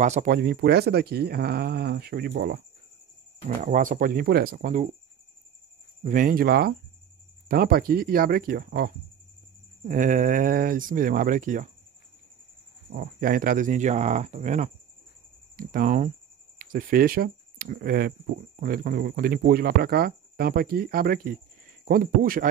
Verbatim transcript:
O A só pode vir por essa daqui. Ah, show de bola. O A só pode vir por essa. Quando vem de lá, tampa aqui e abre aqui, ó. ó. É isso mesmo, abre aqui, ó. ó e a entradazinha de ar, tá vendo? Então, você fecha. É, quando, ele, quando, quando ele empurra de lá pra cá, tampa aqui, abre aqui. Quando puxa,